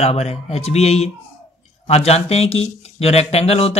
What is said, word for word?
बराबर है, एच भी यही है। आप जानते हैं कि जो रेक्टेंगल होता है